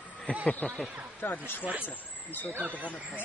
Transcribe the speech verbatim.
Da, die schwarze. Die sollte man dran passen.